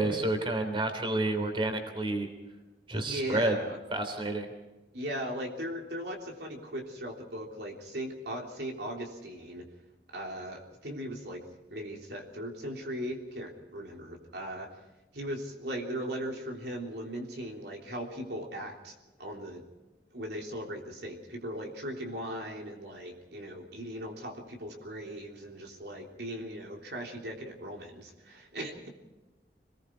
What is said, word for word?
So it kind of naturally, organically just yeah. spread. Fascinating. Yeah, like there there are lots of funny quips throughout the book. Like Saint uh, Saint Augustine, uh, I think he was like maybe third century, can't remember. Uh, he was like there are letters from him lamenting like how people act on the when they celebrate the saints. People are like drinking wine and like you know eating on top of people's graves and just like being you know trashy decadent Romans.